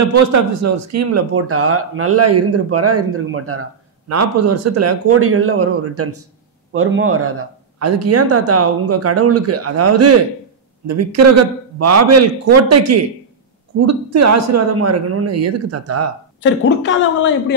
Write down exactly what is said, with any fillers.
Post ஆஃபீஸில் ஒரு ஸ்கீமில் போட்டால் நல்லா இருந்திருப்பாரா இருந்திருக்க மாட்டாரா? நாற்பது வருஷத்தில் கோடிகளில் வரும் ரிட்டர்ன்ஸ் வருமா வராதா? அதுக்கு ஏன் தாத்தா உங்கள் கடவுளுக்கு, அதாவது இந்த விக்கிரக பாபேல் கோட்டைக்கு கொடுத்து ஆசீர்வாதமாக இருக்கணும்னு எதுக்கு தாத்தா? சரி, கொடுக்காதவங்கலாம் எப்படி